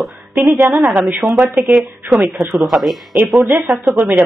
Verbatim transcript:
তিনি জানান আগামী সোমবার থেকে সমীক্ষা শুরু হবে। এই পর্যায়ে স্বাস্থ্যকর্মীরা